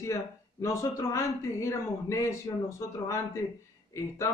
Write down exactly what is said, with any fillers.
decía, nosotros antes éramos necios, nosotros antes estábamos